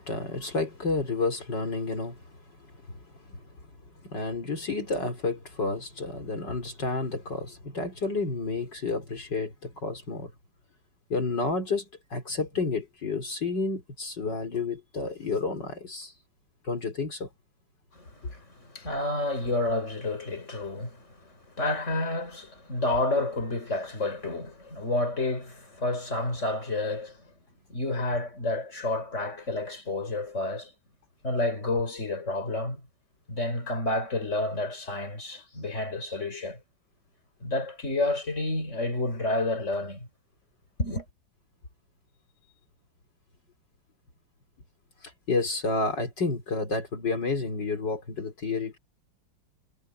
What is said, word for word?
Uh, it's like uh, reverse learning, you know, and you see the effect first, uh, then understand the cause. It actually makes you appreciate the cause more. You're not just accepting it, you're seeing its value with uh, your own eyes. Don't you think so? Uh, you're absolutely true. Perhaps the order could be flexible too. What if, for some subjects, you had that short practical exposure first, you know, like go see the problem, then come back to learn that science behind the solution. That curiosity, it would drive that learning. Yes, uh, I think uh, that would be amazing. You'd walk into the theory